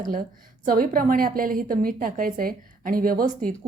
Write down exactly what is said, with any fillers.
लागलं. चवीप्रमाणे आपल्याला इथं मीठ टाकायचं आहे आणि व्यवस्थित